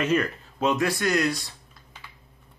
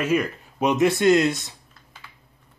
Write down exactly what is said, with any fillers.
here. Well, this is